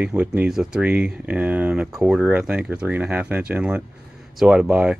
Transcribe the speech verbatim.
which needs a three and a quarter, I think, or three and a half inch inlet. So I had to buy